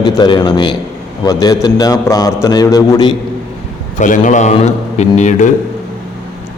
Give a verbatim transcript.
തരയണമേ. അപ്പോൾ അദ്ദേഹത്തിൻ്റെ ആ പ്രാർത്ഥനയുടെ കൂടി ഫലങ്ങളാണ് പിന്നീട്